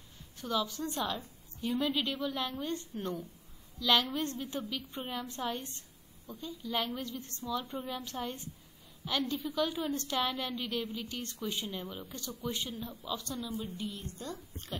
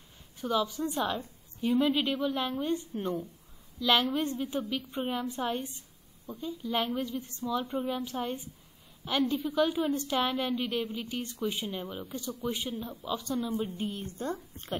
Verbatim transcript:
So the options are human readable language, no. Language with a big program size, okay, language with small program size, and difficult to understand and readability is questionable, okay. So question option number D is the correct.